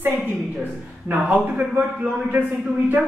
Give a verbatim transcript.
centimeters. Now how to convert kilometers into meter?